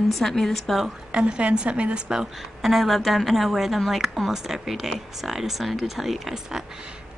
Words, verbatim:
sent me this bow, and the fans sent me this bow, and I love them and I wear them like almost every day, so I just wanted to tell you guys that.